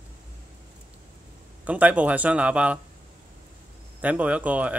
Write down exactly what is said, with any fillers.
咁底部係雙喇叭啦，頂部有一個誒